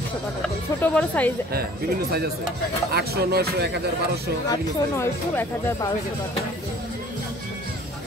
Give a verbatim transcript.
ছোট বড় সাইজ হ্যাঁ বিভিন্ন সাইজ আছে আটশো নয়শো এক হাজার বারোশো আটশো নয়শো এক হাজার বারোশো টাকা